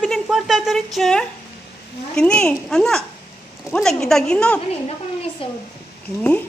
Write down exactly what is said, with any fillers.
Piling kwarta diri, Cher. Kini, anak. Wala gidaginot. Kini,